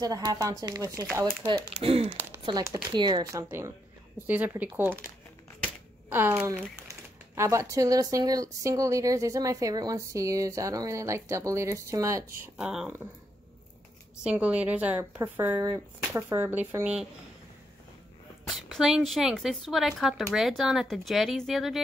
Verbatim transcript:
These are the half ounces, which is I would put to like the pier or something. These are pretty cool. Um, I bought two little single single liters. These are my favorite ones to use. I don't really like double liters too much. Um, single liters are prefer preferably for me. Plain shanks. This is what I caught the reds on at the jetties the other day.